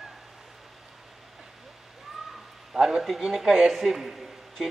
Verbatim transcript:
पार्वती जी ने कहा ऐसे